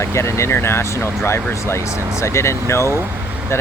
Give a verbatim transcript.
get an international driver's license. I didn't know